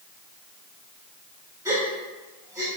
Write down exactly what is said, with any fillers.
(no speech)